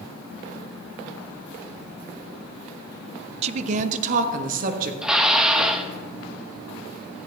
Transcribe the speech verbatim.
She began to talk on the subject.